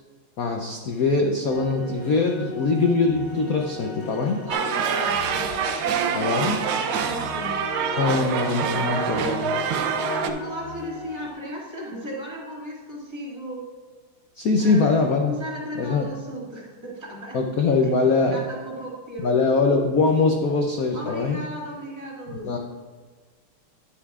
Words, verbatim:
Pá, se, tiver, se ela não tiver, liga-me e eu digo-te outra receita, está bem? Está bem? Ah, não pode ser assim à pressa, mas agora vou ver se consigo. Sim, sim, vai lá, vai lá. Começar a tratar do assunto. Está bem? Ok, vai lá. Já está com pouco tempo. Vai lá, olha, bom almoço para vocês, está bem? Obrigada, obrigada, Lúcia.